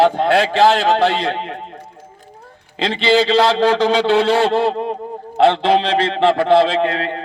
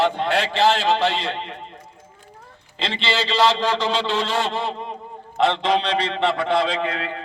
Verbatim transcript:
है क्या ये बताइए। इनकी एक लाख वोटों में दो लोग और दो में भी इतना पटावे के